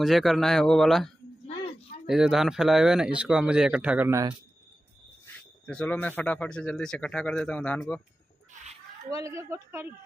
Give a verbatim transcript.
मुझे करना है वो वाला, ये जो धान फैलाए हुए है ना, इसको हम मुझे इकट्ठा करना है। तो चलो मैं फटाफट से जल्दी से इकट्ठा कर देता हूँ धान को।